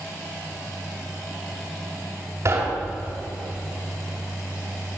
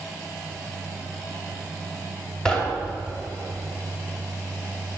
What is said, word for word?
(no speech)